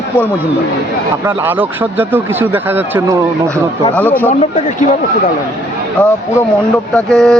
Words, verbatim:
পল মজুমদার। আপনার আলোকসজ্জাতেও কিছু দেখা যাচ্ছে নতুনত্ব। আলোক মণ্ডপটাকে কীভাবে সাজালেন? পুরো মণ্ডপটাকে